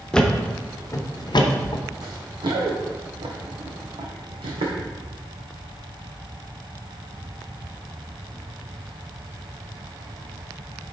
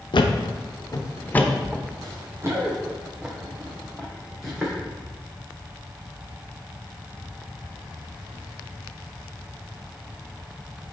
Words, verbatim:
(no speech)